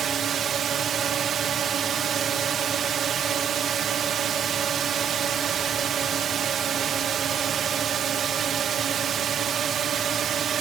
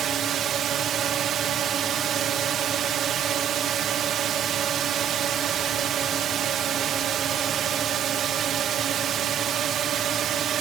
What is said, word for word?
(no speech)